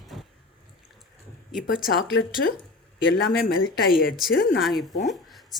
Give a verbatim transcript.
இப்போ சாக்லேட்டு எல்லாமே மெல்ட் ஆகிடுச்சு. நான் இப்போ